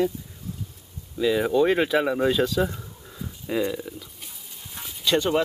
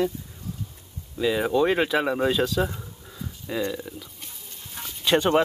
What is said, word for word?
네, 오이를 잘라 넣으셔서 예, 채소